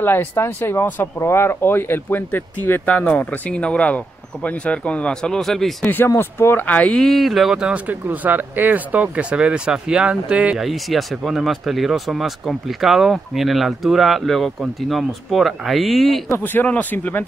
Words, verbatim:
La estancia y vamos a probar hoy el puente tibetano recién inaugurado. Acompáñennos a ver cómo va. Saludos, Elvis. Iniciamos por ahí, luego tenemos que cruzar esto que se ve desafiante y ahí sí ya se pone más peligroso, más complicado. Miren la altura, luego continuamos por ahí. Nos pusieron los implementos